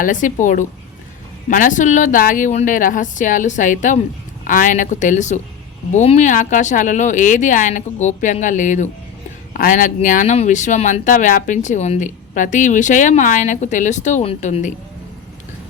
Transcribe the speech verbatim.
అలసిపోడు. మనసుల్లో దాగి ఉండే రహస్యాలు సైతం ఆయనకు తెలుసు. భూమి ఆకాశాలలో ఏది ఆయనకు గోప్యంగా లేదు. ఆయన జ్ఞానం విశ్వమంతా వ్యాపించి ఉంది. ప్రతి విషయం ఆయనకు తెలుస్తూ ఉంటుంది.